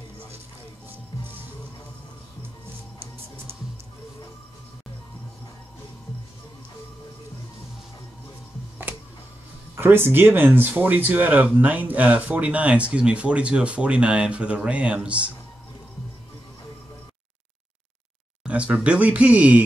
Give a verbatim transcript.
Chris Gibbons, forty-two out of nine, uh, forty-nine. Excuse me, forty-two of forty-nine for the Rams. As for Billy P.